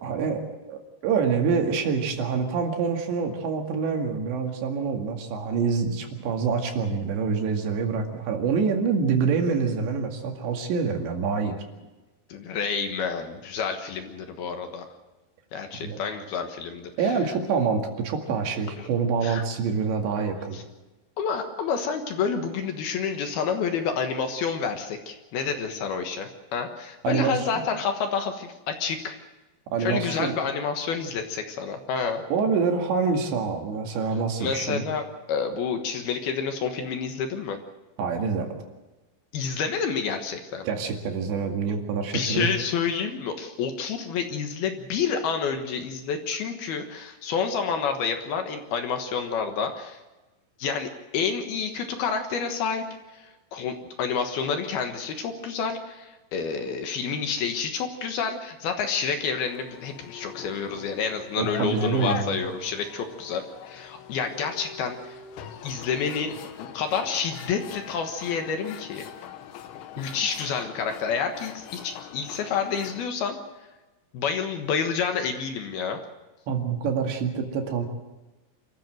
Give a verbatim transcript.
Hani öyle bir şey işte, hani tam konusunu tam hatırlayamıyorum. Biraz zaman oldu aslında. Hani iz, çok fazla açmadım ben, o yüzden izlemeyi bıraktım. Hani onun yerine The Gray Man izlemeni mesela tavsiye ederim yani, daha iyidir. Rayman. Güzel filmdir bu arada. Gerçekten güzel filmdir. E yani çok daha mantıklı, çok daha şey, konu bağlantısı birbirine daha yakın. Ama ama sanki böyle bugünü düşününce sana böyle bir animasyon versek. Ne dedin sen o işe? Ha? Böyle ha, Animasyon, zaten kafada hafif açık. Şöyle güzel bir animasyon. animasyon izletsek sana. Ha. Olabilir, hangisi abi mesela, nasıl bir şey? Mesela e, bu Çizmeli Kedi'nin son filmini izledin mi? Hayır, izlemedim. İzlemedin mi gerçekten? Gerçekten izlemedim. Niye bu kadar Bir şey şaşırıyorsun? söyleyeyim mi? Otur ve izle, bir an önce izle. Çünkü son zamanlarda yapılan in- animasyonlarda yani en iyi kötü karaktere sahip. Kon- animasyonların kendisi çok güzel. Ee, filmin işleyişi çok güzel. Zaten Shrek evrenini hepimiz çok seviyoruz yani, en azından öyle Tabii olduğunu canım yani. varsayıyorum. Shrek çok güzel. Ya gerçekten izlemeni o kadar şiddetle tavsiye ederim ki. Müthiş güzel bir karakter. Eğer ki ilk, ilk, ilk seferde izliyorsan bayıl, bayılacağına eminim ya. Abi bu kadar şiddetle tam